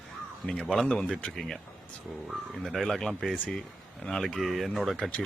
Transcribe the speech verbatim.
நீங்கள் வளர்ந்து வந்துட்டுருக்கீங்க. ஸோ இந்த டைலாக்லாம் பேசி நாளைக்கு என்னோட கட்சி